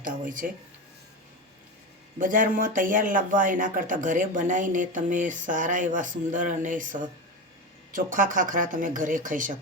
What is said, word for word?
હોય છે। બજારમાં તૈયાર લાવવા એના કરતાં ઘરે બનાવીને તમે સારા એવા સુંદર અને ચોખ્ખા ખાખરા તમે ઘરે ખાઈ શકો।